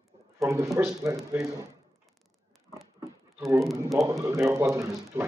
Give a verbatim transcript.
from the first Plato to neoplatonism, to